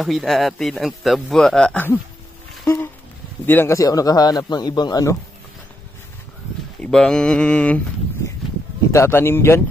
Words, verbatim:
Gawin natin ang taba. Hindi lang kasi ako nakahanap ng ibang ano, ibang itatanim dyan.